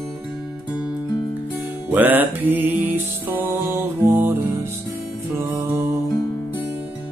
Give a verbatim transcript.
where peaceful waters flow.